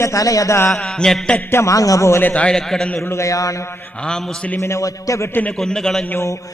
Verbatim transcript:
തലയതാ ഞെട്ടറ്റ മാങ്ങ പോലെ താഴെ കിടന്നുരുളുകയാണ്. ആ മുസ്ലിമിനെ ഒറ്റ വെട്ടിന് കൊന്നുകളഞ്ഞു.